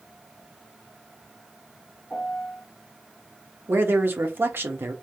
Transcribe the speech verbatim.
Where there is reflection, there